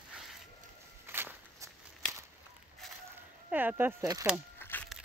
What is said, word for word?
É, tá seca.